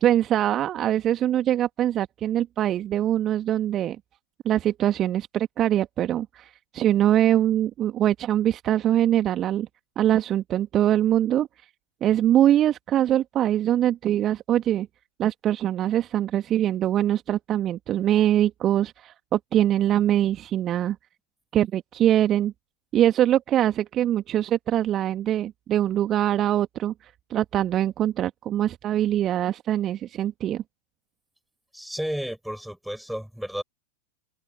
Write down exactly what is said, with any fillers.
Pensaba, a veces uno llega a pensar que en el país de uno es donde la situación es precaria, pero si uno ve un, o echa un vistazo general al, al asunto en todo el mundo, es muy escaso el país donde tú digas, oye, las personas están recibiendo buenos tratamientos médicos, obtienen la medicina que requieren, y eso es lo que hace que muchos se trasladen de, de un lugar a otro tratando de encontrar como estabilidad hasta en ese sentido. Sí, por supuesto, ¿verdad?